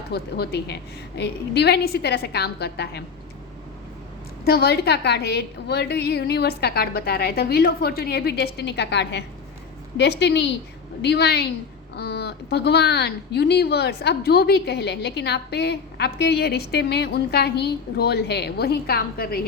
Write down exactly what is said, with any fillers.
होती हैं। डिवाइन इसी तरह से काम करता है। तो वर्ल्ड का कार्ड है, वर्ल्ड यूनिवर्स का कार्ड बता रहा है। तो व्हील ऑफ फॉर्चून ये भी डेस्टिनी का कार्ड है। डेस्टिनी, डिवाइन, भगवान, यूनिवर्स, आप जो भी कह लें, लेकिन आप पे आपके ये रिश्ते में उनका ही रोल है, वही काम कर रही है।